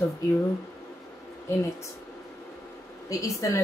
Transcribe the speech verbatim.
of Eru in it. The Easterners